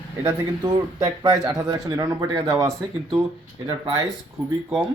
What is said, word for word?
এটাতে কিন্তু tag price আট হাজার একশো নিরানব্বই টাকা দেওয়া আছে, কিন্তু এটার প্রাইস খুবই কম।